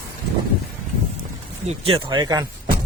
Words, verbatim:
หยุดเกียร์ถอยกัน